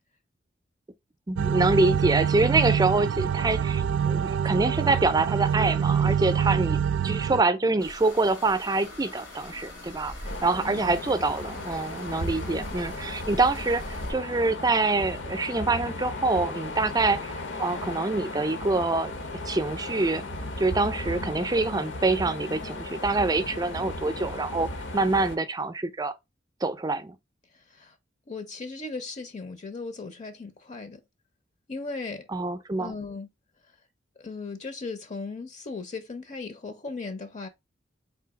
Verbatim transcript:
能理解，其实那个时候其实他嗯肯定是在表达他的爱嘛，而且他你就是说白了就是你说过的话他还记得当时，对吧？然后还而且还做到了，嗯，能理解。嗯，你当时就是在呃事情发生之后，你大概呃可能你的一个情绪，就是当时肯定是一个很悲伤的一个情绪，大概维持了能有多久？然后慢慢的尝试着走出来呢？我其实这个事情，我觉得我走出来挺快的，因为，哦，是吗？嗯，呃，就是从四五岁分开以后，后面的话